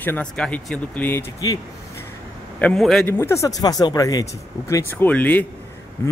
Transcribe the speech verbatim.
nas carretinhas do cliente aqui, é, é de muita satisfação pra gente o cliente escolher